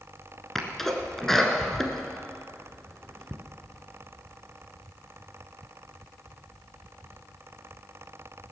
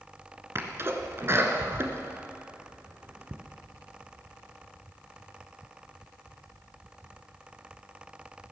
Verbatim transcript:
(no speech)